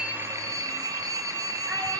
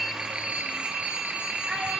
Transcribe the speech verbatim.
(no speech)